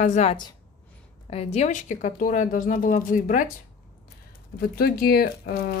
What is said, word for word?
показать девочке, которая должна была выбрать. В итоге